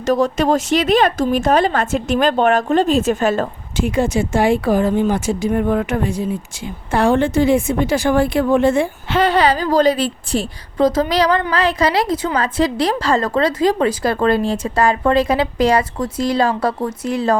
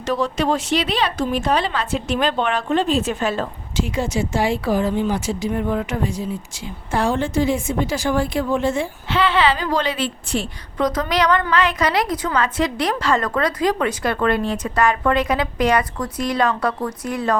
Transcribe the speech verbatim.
সিদ্ধ করতে বসিয়ে দিই, আর তুমি তাহলে মাছের ডিমের বড়াগুলো ভেজে ফেলো। ঠিক আছে, তাই কর, আমি মাছের ডিমের বড়াটা ভেজে নিচ্ছি। তাহলে তুই রেসিপিটা সবাইকে বলে দে। হ্যাঁ হ্যাঁ আমি বলে দিচ্ছি। প্রথমেই আমার মা এখানে কিছু মাছের ডিম ভালো করে ধুয়ে পরিষ্কার করে নিয়েছে। তারপর এখানে পেঁয়াজ কুচি, লঙ্কা কুচি,